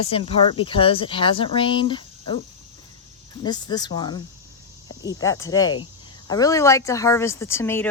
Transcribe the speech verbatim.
That's in part because it hasn't rained. Oh, missed this one. I'd eat that today. I really like to harvest the tomatoes